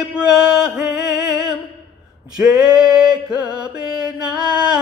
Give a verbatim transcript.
Abraham, Jacob, and